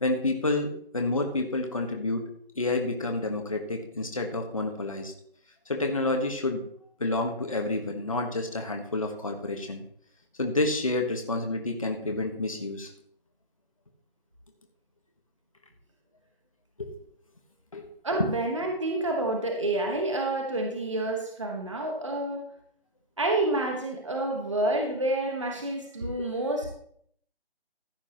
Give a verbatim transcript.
When people, when more people contribute, A I become democratic instead of monopolized. So technology should belong to everyone, not just a handful of corporation. So this shared responsibility can prevent misuse. Uh, when I think about the A I uh, twenty years from now, uh, I imagine a world where machines do most